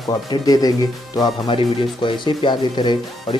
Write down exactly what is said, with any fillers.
को अपडेट दे देंगे। तो आप हमारी वीडियोस को ऐसे ही प्यार देते रहे और